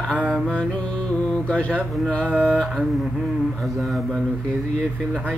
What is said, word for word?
آمنوا كشفنا عنهم عذاب الخزي في الحياة